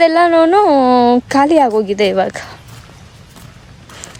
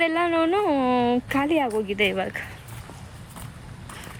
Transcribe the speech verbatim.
ಎಲ್ಲನೂ ಖಾಲಿ ಆಗೋಗಿದೆ ಇವಾಗ.